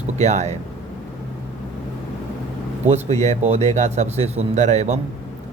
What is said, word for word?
पुष्प क्या है? पुष्प यह पौधे का सबसे सुंदर एवं